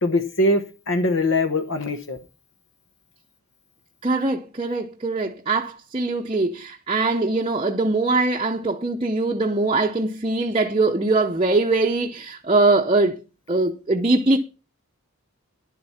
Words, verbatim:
to be safe and reliable on nature. Correct, correct, correct. Absolutely. And you know, the more I am talking to you, the more I can feel that you you are very, very uh, uh, uh, deeply